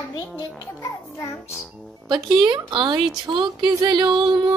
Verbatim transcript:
Abi ne kadar güzelmiş. Bakayım. Ay çok güzel olmuş.